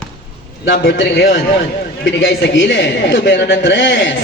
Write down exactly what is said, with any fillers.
Number three ngayon, binigay sa gilid. Ito meron ng tres.